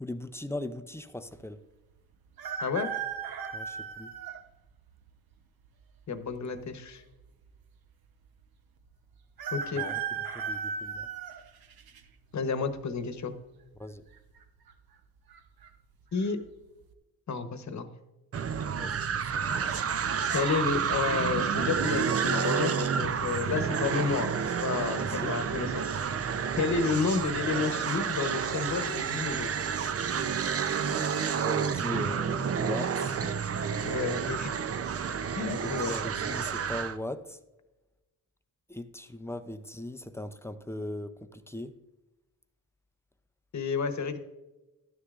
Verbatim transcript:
Ou les boutis, non, les boutis, je crois, ça s'appelle. Ah ouais? Ouais, je sais plus. Il y a Bangladesh. Ok. Ouais, des, des pays là. Vas-y, à moi de te poser une question. Vas-y. Qui... Non, pas celle-là. Quel est le... Euh, je veux dire que là, c'est pas mémoire. Quel est le nom de l'élément chimique dans le symbole de l'unité? C'est pas Watt. Et tu m'avais dit, c'était un truc un peu compliqué. Et ouais, c'est Rick.